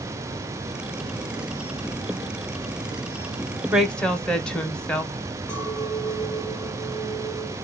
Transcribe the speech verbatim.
Drakestail said to himself.